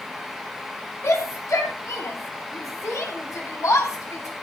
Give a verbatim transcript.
(no speech)